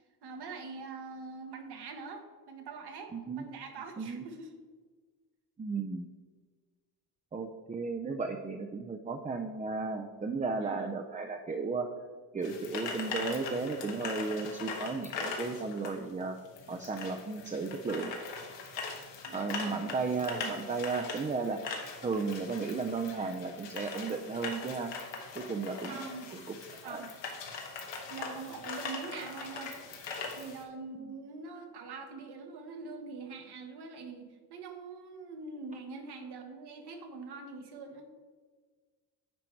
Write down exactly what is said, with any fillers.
À, với lại uh, băng đạ nữa, mà người ta loại hết, ừ. Băng đạ có. ừ. Ok, nếu vậy thì nó cũng hơi khó khăn ha. Tính ra là đợt này là kiểu kiểu kiểu kinh tế tế nó cũng hơi suy thoái nhẹ, cái xong rồi uh, họ sàng lọc nhân sự chất lượng. Ờ, mạnh tay ha, mạnh tay ha. Tính ra là thường người ta nghĩ là ngân hàng là cũng sẽ ổn định hơn chứ ha. Cuối cùng là cũng cũng, cũng. Ờ. Nó tào lao thì địa lắm luôn, lương thì hạ, với lại nói chung ngành ngân hàng giờ nghe thấy không còn ngon như ngày xưa nữa.